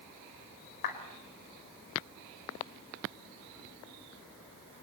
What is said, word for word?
(no speech)